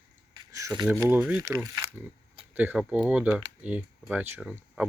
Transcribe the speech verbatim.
щоб не було вітру, тиха погода і вечором.